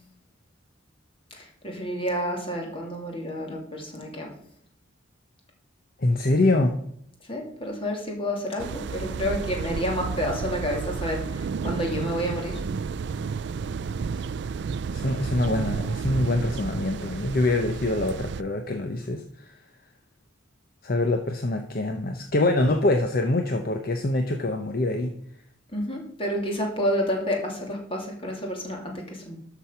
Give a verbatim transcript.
Preferiría saber cuándo morirá la persona que amo. ¿En serio? Sí, para saber si puedo hacer algo, pero creo que me haría más pedazo en la cabeza saber cuándo yo me voy a morir. Es, un, es, una buena, es un buen razonamiento. Yo hubiera elegido la otra, pero ahora que lo dices, saber la persona que amas. Que bueno, no puedes hacer mucho porque es un hecho que va a morir ahí. Uh-huh, pero quizás puedo tratar de hacer las paces con esa persona antes que se